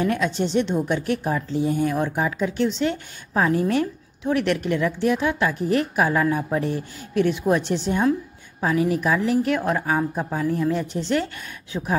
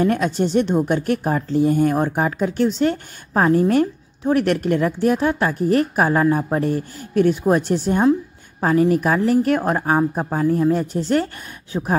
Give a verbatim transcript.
मैंने अच्छे से धो करके काट लिए हैं और काट करके उसे पानी में थोड़ी देर के लिए रख दिया था ताकि ये काला ना पड़े। फिर इसको अच्छे से हम पानी निकाल लेंगे और आम का पानी हमें अच्छे से सुखा